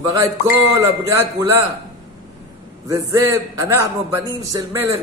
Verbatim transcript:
ברא את כל הבריאה כולה, וזה אנחנו בנים של מלך